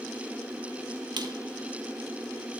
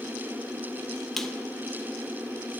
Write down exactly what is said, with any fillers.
(no speech)